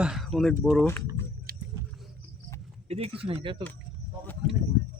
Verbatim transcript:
অনেক বড়। এদিকে কিছু নেই, এটা তো